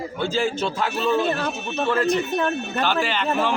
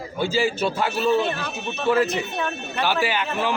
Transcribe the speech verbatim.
ওই যে চোথাগুলো ডিস্ট্রিবিউট করেছে তাতে এক নম্বর